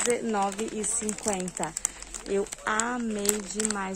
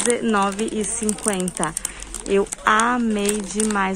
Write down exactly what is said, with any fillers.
dezenove reais e cinquenta centavos. Eu amei demais.